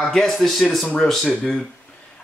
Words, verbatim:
I guess this shit is some real shit, dude.